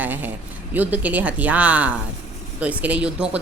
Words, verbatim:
है युद्ध के लिए हथियार। तो इसके लिए युद्धों को